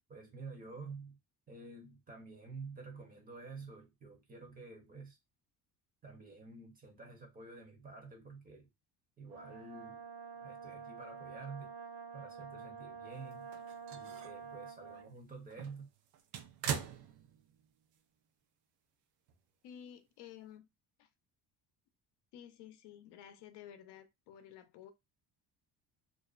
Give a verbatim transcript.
Pues mira, yo eh, también te recomiendo eso. Yo quiero que pues también sientas ese apoyo de mi parte porque igual estoy aquí para apoyarte, para hacerte sentir bien y que pues salgamos juntos de esto. Sí, em, sí, sí, sí. Gracias de verdad por el apoyo.